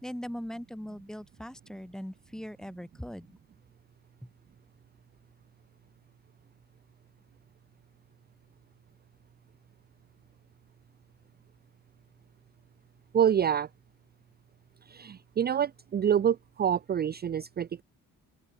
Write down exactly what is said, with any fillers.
then the momentum will build faster than fear ever could. Well, yeah. You know what? Global cooperation is critical